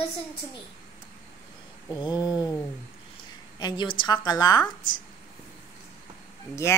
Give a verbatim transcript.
Listen to me. Oh, and you talk a lot? Yeah.